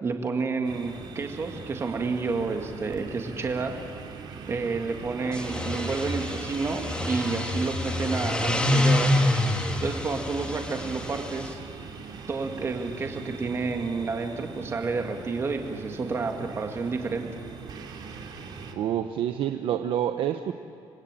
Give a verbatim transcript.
le ponen quesos, queso amarillo, este, queso cheddar, eh, le ponen, le envuelven el tocino y así lo meten a, a la freidora. Entonces cuando tú lo sacas y lo partes, todo el queso que tienen adentro pues sale derretido y pues es otra preparación diferente. Uh, sí, sí, lo, lo he escuchado.